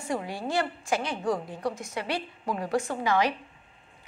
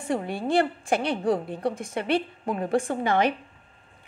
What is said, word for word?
xử lý nghiêm, tránh ảnh hưởng đến công ty xe buýt, một người bức xúc nói.